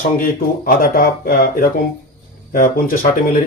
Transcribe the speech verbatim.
সঙ্গে একটু আদাটা এরকম পঞ্চাশ ষাট এম এল এর